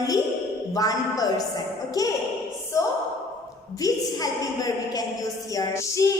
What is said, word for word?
only one person. Okay, so which helping verb we can use here? She